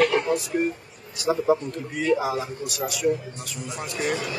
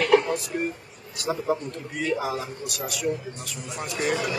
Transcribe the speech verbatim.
Je pense que cela ne peut pas contribuer à la réconciliation nationale. Je pense que